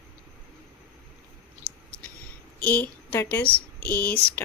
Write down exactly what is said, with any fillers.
A, that is A star.